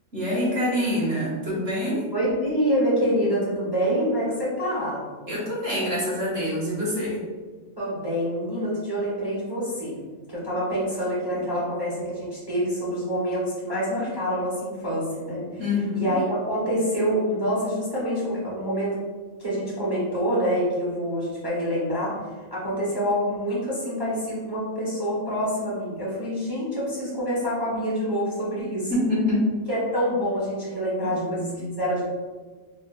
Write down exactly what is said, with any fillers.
E aí, Karina, tudo bem? Oi, Bia, minha querida, tudo bem? Como é que você tá? Eu tô bem, graças a Deus. E você? Tô bem, menina. Outro dia eu lembrei de você, que eu tava pensando aqui naquela conversa que a gente teve sobre os momentos que mais marcaram a nossa infância, né? E Uhum. aí aconteceu, nossa, justamente o o momento que a gente comentou, né, e que eu vou, a gente vai relembrar, aconteceu algo muito assim parecido com uma pessoa próxima a mim. Eu falei, gente, eu preciso conversar com a Bia de novo sobre isso, que é tão bom a gente relembrar de coisas que fizeram